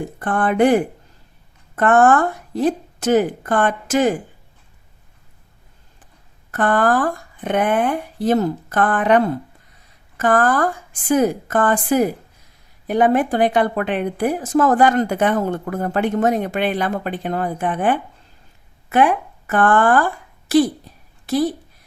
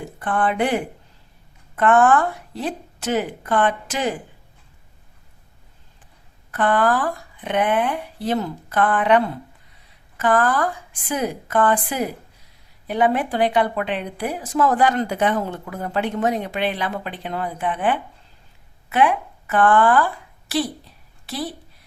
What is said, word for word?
காடு. காயிற்று காற்று. காரம் காரம். காசு காசு. எல்லாமே துணைக்கால் போட்ட எழுத்து. சும்மா உதாரணத்துக்காக உங்களுக்கு கொடுக்குறேன், படிக்கும்போது நீங்கள் பிழை இல்லாமல் படிக்கணும் அதுக்காக. க கா கி கி